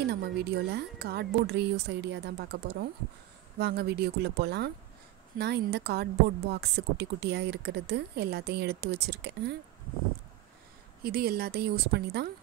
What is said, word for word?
நம்ம வீடியோவில் cardboard reuse idea தான் பார்க்க போகிறோம். வாங்க வீடியோக்குள்ளே போகலாம். நான் இந்த கார்ட்போர்ட் பாக்ஸ் குட்டி குட்டியாக இருக்கிறது எல்லாத்தையும் எடுத்து வச்சுருக்கேன். இது எல்லாத்தையும் யூஸ் பண்ணி தான்